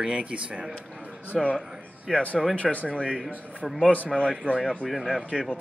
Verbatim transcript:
Yankees fan. So, yeah, so interestingly, for most of my life growing up, we didn't have cable